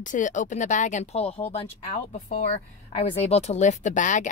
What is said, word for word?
to open the bag and pull a whole bunch out before I was able to lift the bag